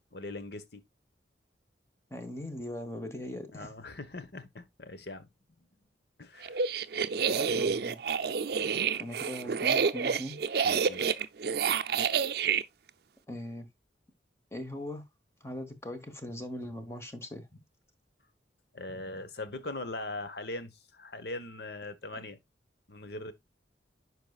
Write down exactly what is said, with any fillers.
وليه لنجستي. قايلين لي بقى المبادئ هي دي. اه ماشي يا عم. انا كده ماشي. آه، ايه هو عدد الكواكب في نظام المجموعة الشمسية؟ آه، سابقا ولا حاليا؟ حاليا آه، تمانية من غير